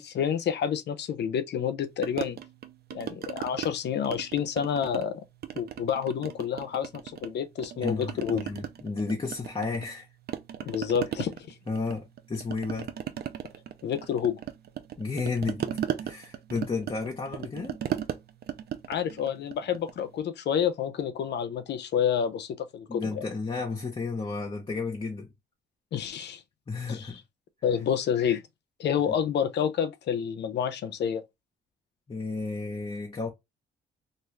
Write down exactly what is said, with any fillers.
فرنسي حابس نفسه في البيت لمدة تقريبا يعني عشر سنين أو عشرين سنة، وباع هدومه كلها وحابس نفسه في البيت، يا اسمه نهار فيكتور هوجو. أبيض، دي, دي قصة حياة. بالظبط. اه اسمه ايه بقى؟ فيكتور هوجو. جامد. ده انت انت قريت عنه قبل كده؟ عارف اه لأن بحب أقرأ كتب شوية، فممكن يكون معلوماتي شوية بسيطة في ده الكتب انت يعني. لا بسيطة ايه ده بقى- ده انت جامد جدا. طيب بص يا زيد، ايه هو أكبر كوكب في المجموعة الشمسية؟ إيه كوكب